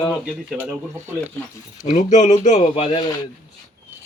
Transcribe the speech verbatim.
লোক দাও লোক দাও বাজারে